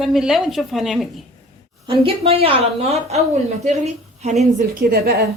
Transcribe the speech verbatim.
بسم الله ونشوف هنعمل ايه. هنجيب ميه على النار، اول ما تغلي هننزل كده بقى